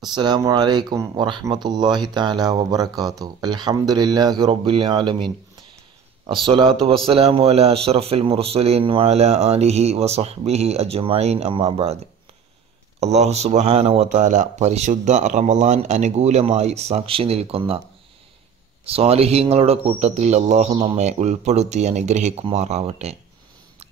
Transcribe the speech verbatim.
अस्सलामु अलैकुम वरहमतुल्लाहि तआला वबरकातुहु। अल्हम्दुलिल्लाहि रब्बिल आलमीन। अस्सलातु वस्सलामु अला अशरफिल मुरसलीन व अला आलिहि व सहबिहि अज्मईन अम्मा बाद। അല്ലാഹു സുബ്ഹാനഹു വ തആല പരിശുദ്ധ റമളാൻ അനുകൂലമായി സാക്ഷി നിൽക്കുന്ന സ്വാലിഹീങ്ങളുടെ കൂട്ടത്തിൽ അല്ലാഹു നമ്മെ ഉൾപ്പെടുത്തി അനുഗ്രഹിക്കുമാറാവട്ടെ.